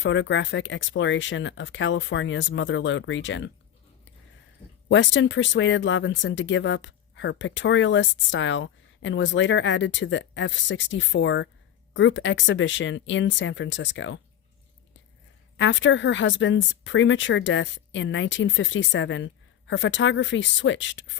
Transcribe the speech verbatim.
photographic exploration of California's Mother Lode region. Weston persuaded Levinson to give up her pictorialist style and was later added to the F sixty-four group exhibition in San Francisco. After her husband's premature death in nineteen fifty-seven, her photography switched